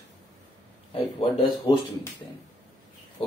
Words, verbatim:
Right? What does host mean then?